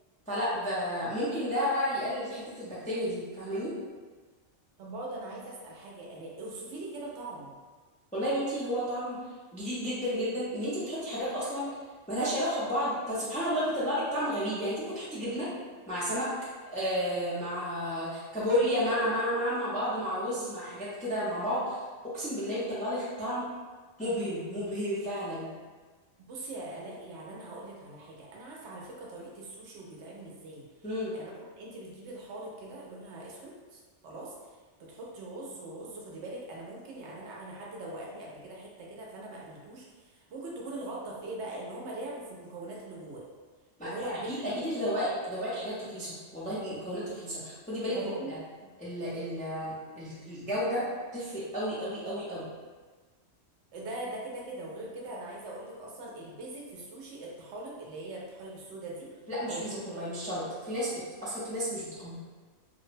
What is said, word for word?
فلا ده ممكن ده بقى يقلل حته البكتيريا دي، فاهماني؟ طب برضه انا عايزه اسال حاجه، يعني اوصفي لي كده طعم. والله يا بنتي هو طعم جديد جدا جدا، ان انت بتحطي حاجات اصلا ملهاش علاقه ببعض، فسبحان الله بيطلع لك طعم غريب. يعني انت بتحطي جبنه مع سمك آه مع كابوريا مع مع مع مع بعض مع رز مع حاجات كده مع بعض، اقسم بالله بيطلع لك طعم مبهر مبهر فعلا. بصي يا الاء، يعني انا هقول لك على حاجه، انا عارفه على فكره طريقه السوشي وبيتعمل ازاي. امم يعني انت بتجيبي الحائط كده لونها اسود، خلاص، بتحطي رز، ورز خدي بالك، انا ممكن يعني انا انا حد دوقني قبل كده حته كده فانا ما عملتوش، ممكن تكون الغلطه في ايه بقى، ان هم لعبوا في المكونات اللي جواه. ما اللي هو هي اكيد اكيد اللي دواك دواك حاجات رخيصه، والله مكونات رخيصه. خدي بالك طب ال- ال- ال- ال- الجوده تفرق قوي قوي قوي قوي. ده ده كده كده، وغير كده انا عايزه اقول لك اصلا البيزك في السوشي الطحالب، اللي هي الطحالب السودا دي لا مش موجوده. بيزك والله، مش شرط، في ناس بت... اصلا في ناس مش بتقوم.